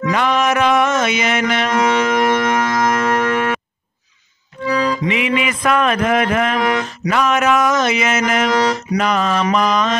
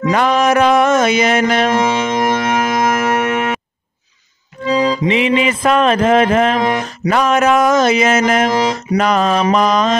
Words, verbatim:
नारायणं निनि साधधं नारायणं नामा